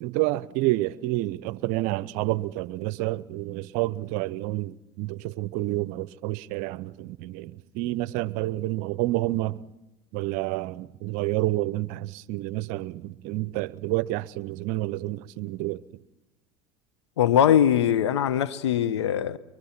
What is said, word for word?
انت بقى احكي لي احكي لي اكتر يعني عن صحابك بتوع المدرسه واصحابك بتوع اللي هم انت بتشوفهم كل يوم او صحاب الشارع عامه يعني في مثلا فرق ما بينهم او هم هم ولا اتغيروا ولا انت حاسس ان مثلا ان انت دلوقتي احسن من زمان ولا زمان احسن من دلوقتي؟ والله انا عن نفسي